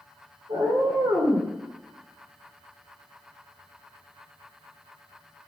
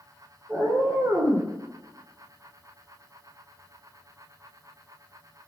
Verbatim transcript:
(no speech)